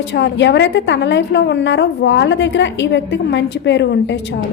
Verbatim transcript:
చాలు. ఎవరైతే తన లైఫ్ లో ఉన్నారో వాళ్ళ దగ్గర ఈ వ్యక్తికి మంచి పేరు ఉంటే చాలు.